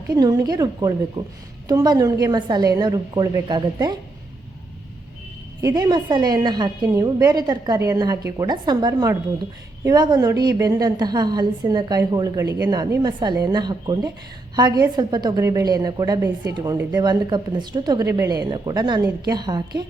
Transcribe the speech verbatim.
ಹಾಕಿ ನುಣ್ಣಗೆ ರುಬ್ಕೊಳ್ಬೇಕು. ತುಂಬ ನುಣ್ಣಗೆ ಮಸಾಲೆಯನ್ನು ರುಬ್ಕೊಳ್ಬೇಕಾಗತ್ತೆ. ಇದೇ ಮಸಾಲೆಯನ್ನು ಹಾಕಿ ನೀವು ಬೇರೆ ತರಕಾರಿಯನ್ನು ಹಾಕಿ ಕೂಡ ಸಾಂಬಾರು ಮಾಡ್ಬೋದು. ಇವಾಗ ನೋಡಿ, ಈ ಬೆಂದಂತಹ ಹಲಸಿನಕಾಯಿ ಹೋಳುಗಳಿಗೆ ನಾನು ಈ ಮಸಾಲೆಯನ್ನು ಹಾಕ್ಕೊಂಡೆ. ಹಾಗೆಯೇ ಸ್ವಲ್ಪ ತೊಗರಿಬೇಳೆಯನ್ನು ಕೂಡ ಬೇಯಿಸಿಟ್ಕೊಂಡಿದ್ದೆ. ಒಂದು ಕಪ್ನಷ್ಟು ತೊಗರಿಬೇಳೆಯನ್ನು ಕೂಡ ನಾನು ಇದಕ್ಕೆ ಹಾಕಿ